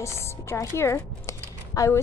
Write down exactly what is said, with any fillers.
this jar here, I was